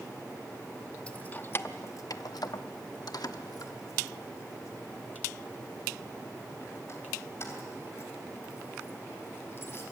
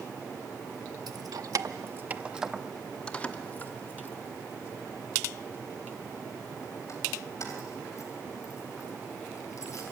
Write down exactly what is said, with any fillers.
(no speech)